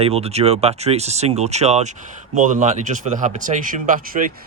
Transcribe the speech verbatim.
Able the duo battery, it's a single charge, more than likely just for the habitation battery.